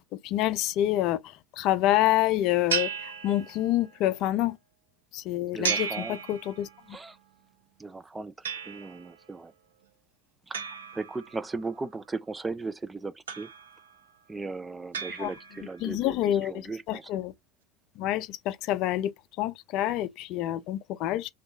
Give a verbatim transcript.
Au final, c'est euh, travail, euh, mon couple, enfin non. C'est, Les la vie, elle tourne pas enfants, qu'autour de ça. les enfants, les triples, euh, c'est vrai. Bah, écoute, merci beaucoup pour tes conseils, je vais essayer de les appliquer. Et euh, bah, je vais la quitter Avec là dès, plaisir dès- dès et aujourd'hui, je j'espère pense. que, ouais, j'espère que ça va aller pour toi en tout cas. Et puis, euh, bon courage.